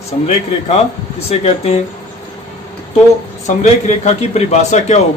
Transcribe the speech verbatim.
समरेख रेखा किसे कहते हैं? तो समरेख रेखा की परिभाषा क्या होगी?